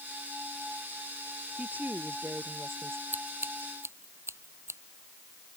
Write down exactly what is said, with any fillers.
He too was buried in Westminster.